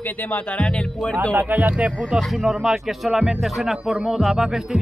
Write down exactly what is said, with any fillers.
que te matará en el puerto. Anda, cállate, puto subnormal, que solamente suenas por moda. Vas vestido